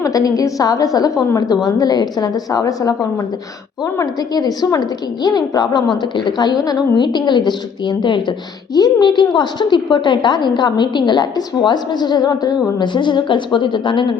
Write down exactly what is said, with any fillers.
ಮತ್ತು ನಿನಗೆ ಸಾವಿರ ಸಲ ಫೋನ್ ಮಾಡಿದೆ, ಒಂದಲ್ಲ ಎರಡು ಸಲ ಅಂತ ಸಾವಿರ ಸಲ ಫೋನ್ ಮಾಡಿದೆ. ಫೋನ್ ಮಾಡೋದಕ್ಕೆ ರಿಸೀವ್ ಮಾಡೋದಕ್ಕೆ ಏನು ಹಿಂಗೆ ಪ್ರಾಬ್ಲಮ್ ಅಂತ ಕೇಳಿದೆ. ಅಯ್ಯೋ ನಾನು ಮೀಟಿಂಗಲ್ಲಿದ್ದೆ ಶ್ರುತಿ ಅಂತ ಹೇಳ್ತಾರೆ. ಏನು ಮೀಟಿಂಗು, ಅಷ್ಟೊಂದು ಇಂಪಾರ್ಟೆಂಟಾ ನಿನ್ಗೆ ಆ ಮೀಟಿಂಗಲ್ಲಿ? ಅಟ್ಲೀಸ್ಟ್ ವಾಯ್ಸ್ ಮೆಸೇಜ್ ಆದರೂ ಅಂತ ಮೆಸೇಜ್ ಆದರೂ ಕಳಿಸ್ಬೋದಿತ್ತು ತಾನೇ.